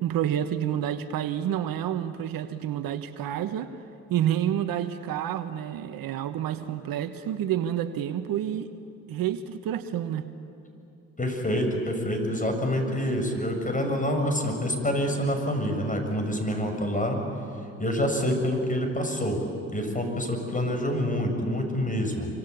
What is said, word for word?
um projeto de mudar de país, não é um projeto de mudar de casa e nem mudar de carro, né? É algo mais complexo que demanda tempo e reestruturação, né? Perfeito, perfeito, exatamente isso. Eu querendo ou não, assim, eu tenho experiência na família, né? Como eu disse, meu irmão tá lá, e eu já sei pelo que ele passou. Ele foi uma pessoa que planejou muito, muito mesmo.